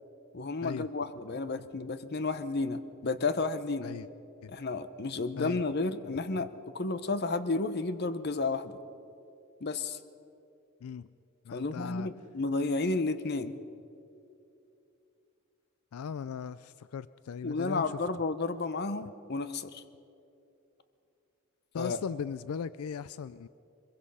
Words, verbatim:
وهم ايوه. جابوا واحدة، بقينا بقت اتنين- بقت اتنين واحد لينا، بقت تلاتة واحد لينا. ايوه. احنا مش قدامنا ايوه. غير ان احنا بكل بساطة حد يروح يجيب ضربة جزاء واحدة بس. امم. انت. فنروح احنا مضيعين الاتنين، اه، ما انا افتكرت تقريبا تقريبا ونلعب ضربة شفته. وضربة معاهم ونخسر. انت اصلا بالنسبه لك ايه احسن